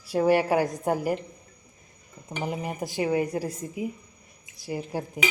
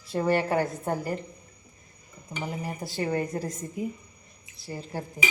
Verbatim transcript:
शेवया करायचे चालले आहेत. तुम्हाला मी आता शेवयाची रेसिपी शेअर करते.